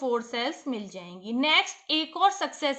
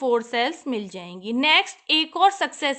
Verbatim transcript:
Four cells मिल जाएंगी। Next एक और सक्सेस